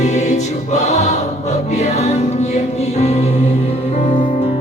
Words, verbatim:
Chúa ba và biang